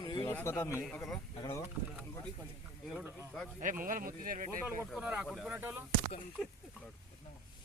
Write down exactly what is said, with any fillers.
ముంగల్ ముత్తి